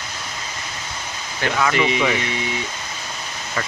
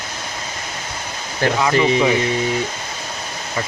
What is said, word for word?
Versi anu guys.